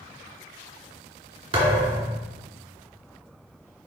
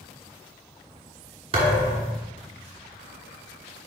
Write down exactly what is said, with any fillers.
(no speech)